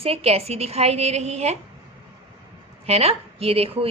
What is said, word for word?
से कैसी दिखाई दे रही है, है ना। ये देखो